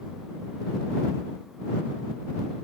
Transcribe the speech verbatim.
(no speech)